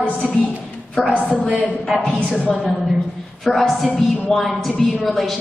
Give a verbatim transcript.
is to be, for us to live at peace with one another, for us to be one, to be in relationship.